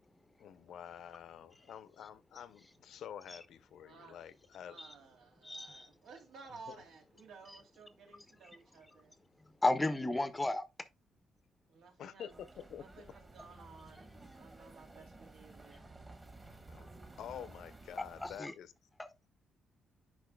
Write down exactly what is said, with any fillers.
Wow. I'm I'm I'm so happy for you. Uh, like I uh, it's not all that. You know, we're still getting to know each other. I'm giving you one clap. Nothing has, nothing has gone on. I'm on my best behavior. Oh my God, that is